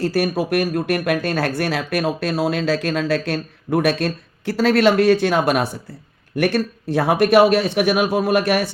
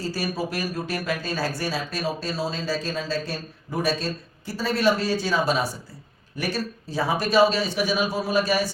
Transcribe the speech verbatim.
Ethane, propane, butane, pentane, hexane, heptane, octane, नोनेन, decane, अनडेकेन, डूडेकेन, कितने भी लंबी ये चेन आप बना सकते हैं। लेकिन यहाँ पे क्या हो गया, इसका जनरल फॉर्मूला क्या है,